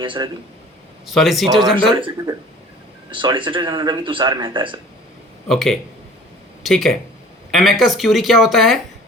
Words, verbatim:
है सर अभी solicitor general solicitor general अभी तुषार मेहता है सर। ओके ठीक है। एमेकस क्यूरी क्या होता है?